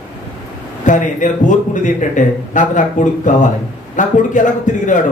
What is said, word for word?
కానీ నేను కోరుకునేది ఏంటంటే నాకు నా కొడుకు కావాలి. నా కొడుకు ఎలాగో తిరిగిరాడు,